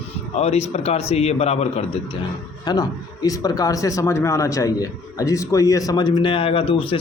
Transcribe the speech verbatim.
और इस प्रकार से ये बराबर कर देते हैं, है ना। इस प्रकार से समझ में आना चाहिए। जिसको ये समझ में नहीं आएगा तो उससे